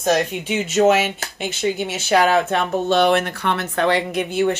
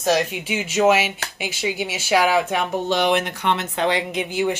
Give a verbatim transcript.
So if you do join, make sure you give me a shout out down below in the comments. That way I can give you a